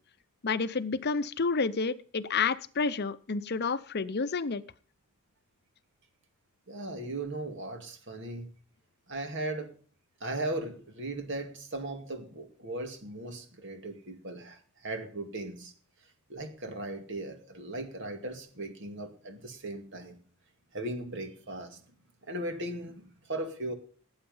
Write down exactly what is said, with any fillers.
But if it becomes too rigid, it adds pressure instead of reducing it. Yeah, you know what's funny? I had I have read that some of the wo- world's most creative people had routines, like writer, like writers waking up at the same time, having breakfast, and waiting for a few.